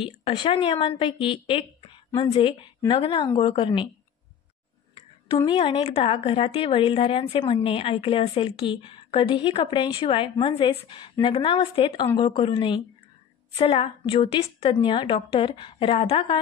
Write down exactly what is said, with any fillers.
अशा नियमांपैकी एक म्हणजे नग्न अंघोळ करणे। तुम्ही अनेकदा घरातील वडीलधाऱ्यांचे म्हणणे ऐकले असेल की कधीही कपड्यांशिवाय म्हणजेच नग्नावस्थेत अंघोळ करू नये। चला ज्योतिषतज्ञ डॉक्टर राधाकांत